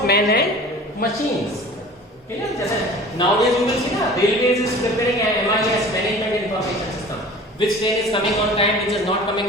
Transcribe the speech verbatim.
men and machines. Nowadays you will see na railways is preparing M I S, management information system. Which train is coming on time, which is not coming